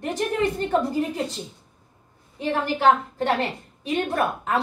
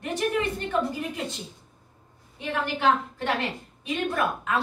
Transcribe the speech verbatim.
대체되어 있으니까 무기를 했겠지. 이해갑니까? 그 다음에 일부러 아무